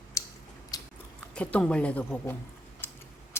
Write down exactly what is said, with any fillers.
개똥벌레도 보고.